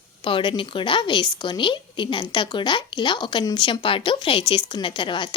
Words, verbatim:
పౌడర్ని కూడా వేసుకొని దీన్నంతా కూడా ఇలా ఒక నిమిషం పాటు ఫ్రై చేసుకున్న తర్వాత